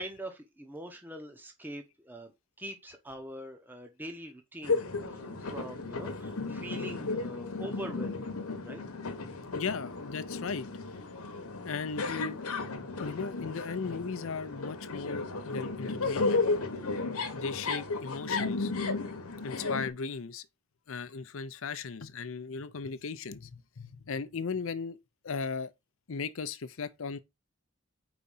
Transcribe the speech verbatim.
kind of emotional escape uh, keeps our uh, daily routine from you know feeling uh, overwhelming, right? Yeah, that's right. And uh, you know, in the end, movies are much more than entertainment. They shape emotions, inspire dreams, uh, influence fashions, and you know, communications. And even when uh, make us reflect on